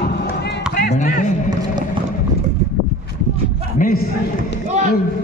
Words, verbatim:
Miss.